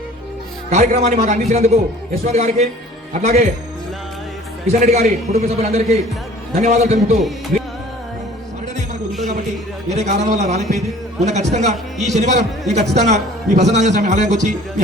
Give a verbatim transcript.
కార్యక్రమాన్ని మాకు అందించినందుకు యశ్వంత్ గారికి అట్లాగే కిషన్ రెడ్డి గారి కుటుంబ సభ్యులందరికీ ధన్యవాదాలు తెలుపుతూ మనకు ఉంటుంది కాబట్టి వేరే కారణం వల్ల రాలేకపోయింది. మొన్న ఖచ్చితంగా ఈ శనివారం నేను ఖచ్చితంగా మీ ప్రసన్న స్వామి ఆలయానికి వచ్చి